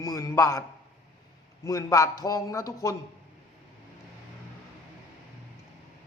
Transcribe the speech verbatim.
หมื่นบาทหมื่นบาททองนะทุกคน